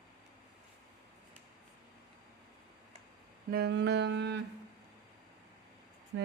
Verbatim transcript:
หนึ่งหนึ่ง